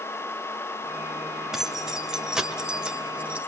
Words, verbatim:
(no speech)